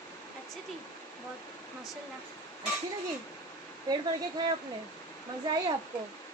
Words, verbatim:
अच्छी थी बहुत, माशाल्लाह। अच्छी लगी? पेट भर के खाए आपने? मज़ा आई आपको?